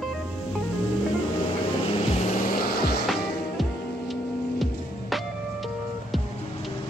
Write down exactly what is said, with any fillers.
(no speech)